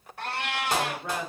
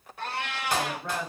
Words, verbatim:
I'd rather